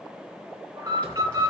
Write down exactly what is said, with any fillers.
(no speech)